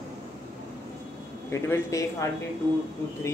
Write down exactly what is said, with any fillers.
It will take hardly two to three